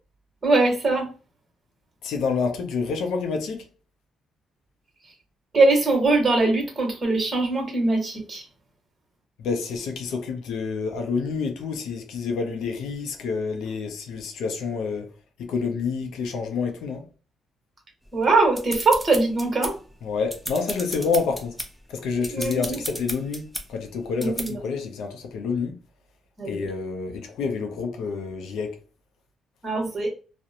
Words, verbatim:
Ouais, ça. C'est dans un truc du réchauffement climatique? Quel est son rôle dans la lutte contre le changement climatique? Ben, c'est ceux qui s'occupent de à l'ONU et tout, c'est qu'ils évaluent les risques, euh, les, les situations euh, économiques, les changements et tout, non? Waouh, t'es forte, toi, dis donc, hein? Ouais. Non, ça je le sais vraiment par contre. Parce que je faisais un truc qui s'appelait l'ONU. Quand j'étais au collège, en fait, au collège, j'ai fait un truc qui s'appelait l'ONU. Et, euh, et du coup, il y avait le groupe euh, GIEC. Ah, c'est.